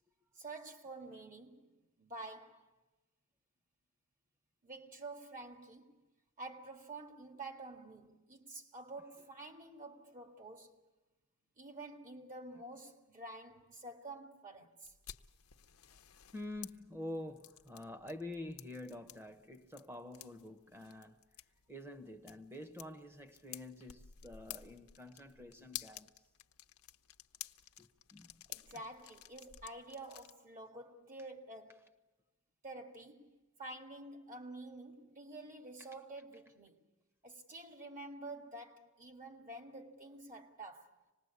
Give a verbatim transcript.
Search for Meaning by Viktor Frankl had profound impact on me. It's about finding a purpose even in the most trying circumference. Hmm. Oh, uh, I be heard of that. It's a powerful book, and isn't it? And based on his experiences uh, in concentration camps. Exactly, his idea of logotherapy, finding a meaning, really resorted with me. I still remember that even when the things are tough.